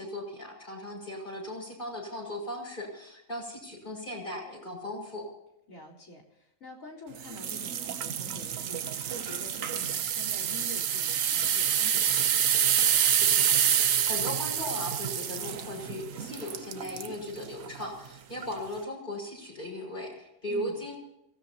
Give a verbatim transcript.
作品啊，常常结合了中西方的创作方式，让戏曲更现代也更丰富。了解。那观众看到这种文学风格的戏，会觉得这个表现在音乐剧中还是有很多观众啊会觉得陆特剧既有现代音乐剧的流畅，也保留了中国戏曲的韵味，比如今